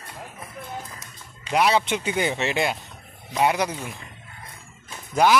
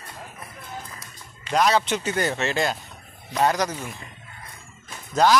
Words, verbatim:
जा गपचूप तिथे फेट्या बाहेर जा तिथून जा.